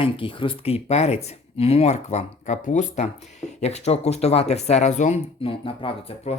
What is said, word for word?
хрусткий перець, морква, капуста. Якщо куштувати все разом, ну, направду, це просто